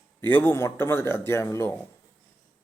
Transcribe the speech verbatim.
యోబు మొట్టమొదటి అధ్యాయంలో